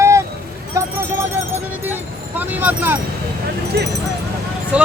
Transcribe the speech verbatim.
ছাত্র সমাজের প্রতিনিধি শামীম আদনান।